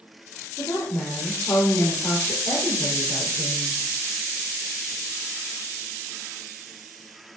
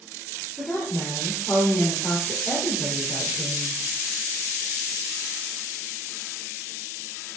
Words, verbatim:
For that matter, he's probably going to talk to everybody about Jane.